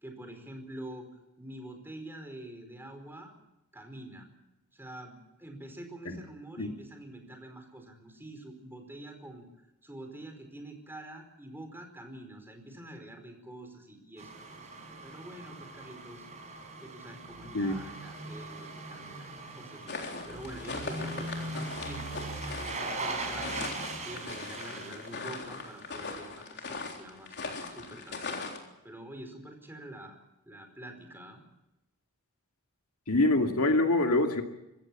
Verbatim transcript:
que, por ejemplo, mi botella de, de agua camina. O sea, empecé con ese rumor y empiezan a inventarle más cosas, ¿no? Sí, su botella con su botella que tiene cara y boca camina. O sea, empiezan a agregarle cosas y, y eso. Pero bueno, pues Carlitos, que tú sabes cómo es la, Sí. la fe por supuesto. Pero bueno, ya empecé a trabajar siempre. Voy a terminar de arreglar mi boca para poder trabajar con esta banda súper cansado. Pero oye, súper chévere la, la plática, ¿ah? Sí, me gustó y luego, luego si